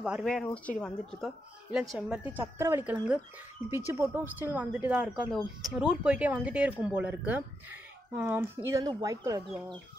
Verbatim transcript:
வரவேற rose செடி வந்துட்டுருக்கு. இல்லை செம்பருத்தி, சக்கரவள்ளி கிழங்கு பிச்சு போட்டும் ஸ்டில் வந்துட்டு தான் இருக்குது. அந்த ரூட் போயிட்டே வந்துகிட்டே இருக்கும் போல் இருக்குது. இது வந்து ஒயிட் கலர்